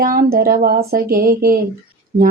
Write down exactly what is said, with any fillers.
ാന്തരവാസഗേഹേ